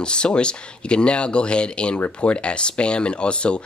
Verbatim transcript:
source, you can now go ahead and report as spam and also